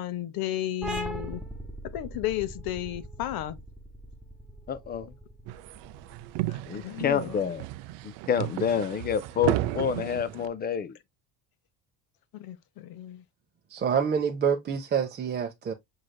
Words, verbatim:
on day, I think today is day five. Uh-oh. It's countdown. It's countdown. You got four, four and a half more days. twenty-three. So how many burpees has he have to